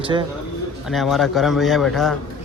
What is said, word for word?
છે અને અમારા કરમભાઈ બેઠા